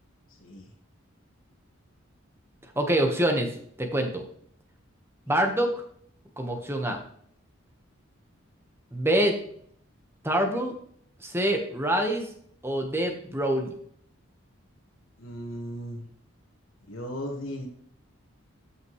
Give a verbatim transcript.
Sí. Ok, opciones, te cuento. Bardock como opción A. B. Tarble. C. Raditz. O D. Brody. Mm, yo di-